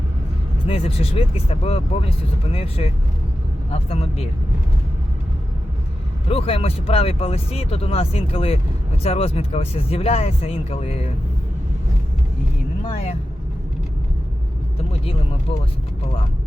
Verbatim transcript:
знизивши швидкість або повністю зупинивши автомобіль. Рухаємось у правій полосі. Тут у нас інколи оця розмітка ось з'являється, інколи її немає. Тому ділимо полосу пополам.